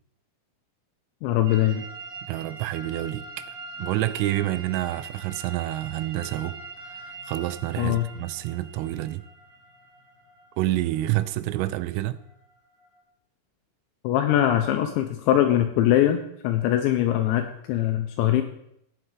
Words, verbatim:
يا رب دايما. يا رب حبيبي ليا وليك. بقول لك ايه، بما اننا في اخر سنة هندسة اهو، خلصنا رحلة اه. الخمس سنين الطويلة دي. قول لي، خدت تدريبات قبل كده؟ هو احنا عشان اصلا تتخرج من الكلية فانت لازم يبقى معاك آه، شهرين